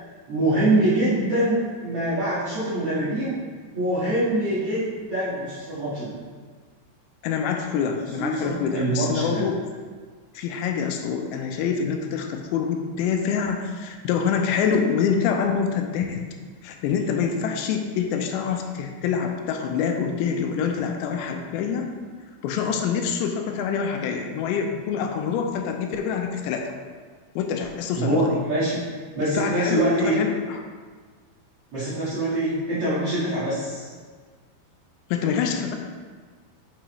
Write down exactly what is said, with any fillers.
مهم جدا ما بعد صوت المدربين، مهم جدا في الماتش ده. انا معاك في كل ده، انا معاك في كل ده، بس انا برضه في حاجه اصلا انا شايف ان انت تختار فور وتدافع ده وهناك حلو، وبعدين تلعب على المرتدات، لان انت ما ينفعش، انت مش هتعرف تلعب تاخد لعب وتهاجم ولو انت لعبتها رايحه جايه. برشلونه اصلا نفسه الفرقه تلعب عليه رايحه جايه، ان هو ايه يكون اقوى من دول، فانت هتجيب فرقه كده هتجيب في ثلاثه وانت مش عارف بس توصل للنقطه. ماشي، بس في نفس الوقت ايه بس في نفس الوقت ايه انت ما تقدرش تدافع بس، ما انت ما ينفعش تدافع